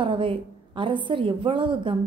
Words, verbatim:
பறவை அரசர் எவ்வளவு கம்பீர